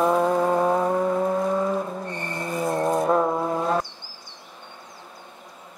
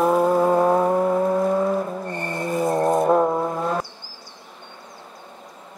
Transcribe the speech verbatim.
(no speech)